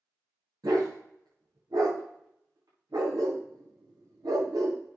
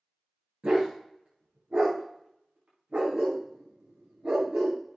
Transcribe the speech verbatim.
(no speech)